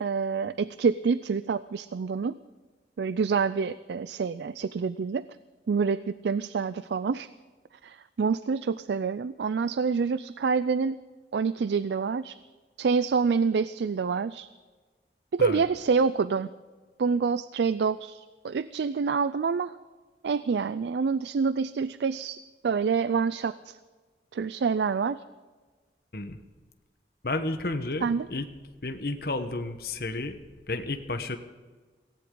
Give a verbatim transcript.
eee, etiketleyip tweet atmıştım bunu. Böyle güzel bir, eee, şeyle, şekilde dizip. Bunu retweetlemişlerdi falan. Monster'ı çok severim. Ondan sonra Jujutsu Kaisen'in on iki cildi var. Chainsaw Man'in beş cildi var. Bir de bir Evet. ara şey okudum. Bungo Stray Dogs. O üç cildini aldım ama eh yani. Onun dışında da işte üç beş böyle one shot türü şeyler var. Hmm. Ben ilk önce, Sen de? ilk benim ilk aldığım seri, benim ilk başladığım